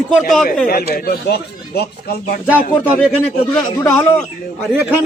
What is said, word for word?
করতে হবে, box box culvert যা করতে হবে। এখানে দুটো দুটো হলো আর এখানে